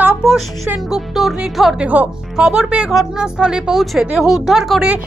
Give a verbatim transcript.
তাপস সেনগুপ্তর নিথর দেহ। খবর পেয়ে ঘটনাস্থলে পৌঁছে দেহ উদ্ধার করে